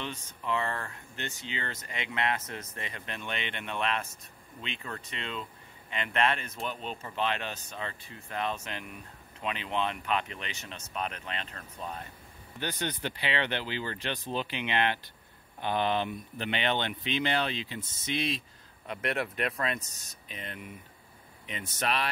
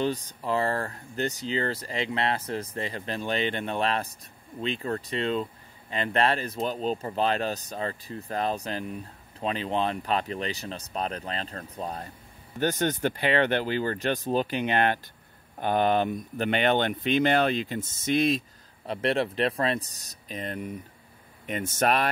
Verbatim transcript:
Those are this year's egg masses. They have been laid in the last week or two, and that is what will provide us our two thousand twenty-one population of spotted lanternfly. This is the pair that we were just looking at, um, the male and female. You can see a bit of difference in, in size.